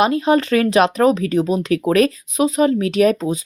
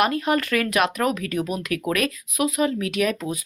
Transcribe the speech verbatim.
Banihal train যাত্রাও ভিডিওবন্দি করে social মিডিয়ায় post